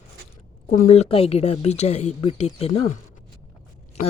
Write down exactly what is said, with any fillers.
ಕುಂಬಳಕಾಯಿ ಗಿಡ ಬೀಜ ಬಿಟ್ಟಿತ್ತೇನೋ